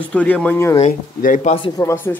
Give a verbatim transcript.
Vistoria amanhã, né? E daí passa a informação